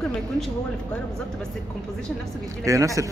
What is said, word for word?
ممكن ما يكونش هو اللي في القاهره بالظبط، بس الكومبوزيشن نفسه بيدي لك هي نفس